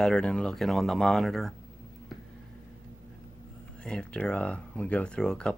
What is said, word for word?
better than looking on the monitor after uh, we go through a couple